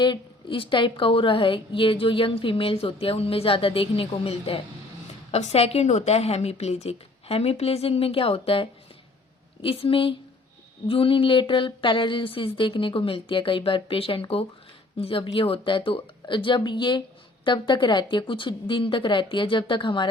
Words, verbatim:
ये इस टाइप का हो रहा है, ये जो यंग फीमेल्स होती है उनमें ज़्यादा देखने को मिलता है। अब सेकंड होता है हेमीप्लेजिक। हेमीप्लेजिक में क्या होता है, इसमें यूनिलेटरल पैरालिसिस देखने को मिलती है कई बार पेशेंट को। जब ये होता है तो जब ये तब तक रहती है, कुछ दिन तक रहती है जब तक हमारा